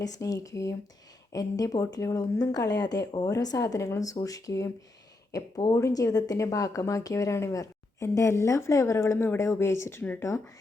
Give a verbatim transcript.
സ്നേഹിക്കുകയും എൻ്റെ ബോട്ടിലുകളൊന്നും കളയാതെ ഓരോ സാധനങ്ങളും സൂക്ഷിക്കുകയും എപ്പോഴും ജീവിതത്തിൻ്റെ ഭാഗമാക്കിയവരാണിവർ. എൻ്റെ എല്ലാ ഫ്ലേവറുകളും ഇവിടെ ഉപയോഗിച്ചിട്ടുണ്ട് കേട്ടോ.